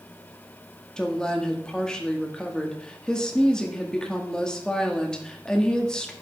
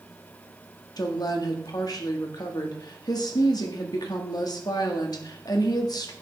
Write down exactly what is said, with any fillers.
Jolene had partially recovered. His sneezing had become less violent, and he had